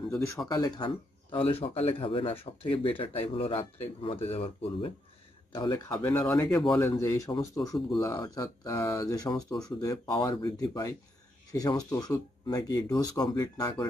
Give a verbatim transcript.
যদি সকালে খান তাহলে সকালে খাবেন, আর সব থেকে বেটার টাইম হলো রাত্রে ঘুমাতে যাওয়ার পূর্বে, তাহলে খাবেন। আর অনেকে বলেন যে এই সমস্ত ওষুধগুলা, অর্থাৎ যে সমস্ত ওষুধে পাওয়ার বৃদ্ধি পায় সেই সমস্ত ওষুধ নাকি ডোজ কমপ্লিট না করে